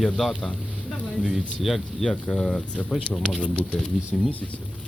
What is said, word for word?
Є дата. Давай. Дивіться, як, як це печиво може бути вісім місяців.